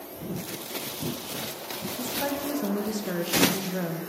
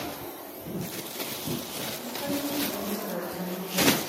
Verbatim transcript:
Despite the English version,